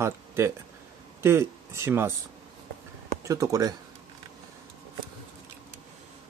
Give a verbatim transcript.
貼ってでします。ちょっとこれ